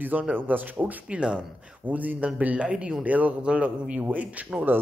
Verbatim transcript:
Die sollen da irgendwas schauspielern, wo sie ihn dann beleidigen und er soll doch irgendwie ragen oder so.